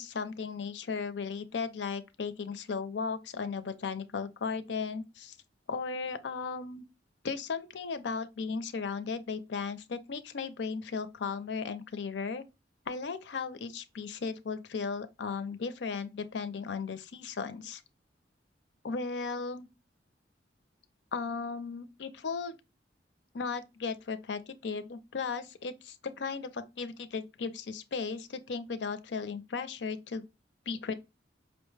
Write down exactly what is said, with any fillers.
something nature related like taking slow walks on a botanical garden or um there's something about being surrounded by plants that makes my brain feel calmer and clearer. I like how each visit would feel um, different depending on the seasons. Well, um, it will not get repetitive. Plus, it's the kind of activity that gives you space to think without feeling pressure to be